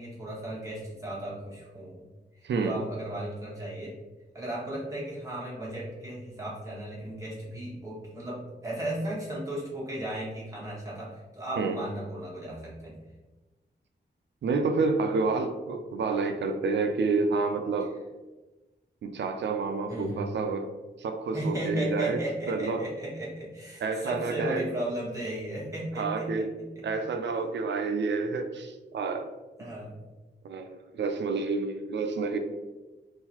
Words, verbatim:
ये थोड़ा-सा गेस्ट ज़्यादा खुश हों, तो आप हुँ। अग्रवाल की तरफ जाइए। अगर आपको लगता है कि हाँ, हमें बजट के हिसाब से जाना है लेकिन गेस्ट भी ओक मतलब ऐसा ऐसा ना कि संतुष्ट होके जाएँ कि खाना अच्छा था, तो आप हुँ। मानना पूर्णा को जा सकते हैं। नहीं तो फिर अग्रवाल वाला ही करते हैं कि हाँ मतलब चाचा मामा हुँ, फूफा हुँ। सब सब खुश होके ही जाए, मतलब ऐसा ना सबसे कहे। बड़ी प्रॉब्लम तो यही हाँ कि है। ऐसा ना हो कि भाई ये आ, हाँ। आ, रसमलाई में रस नहीं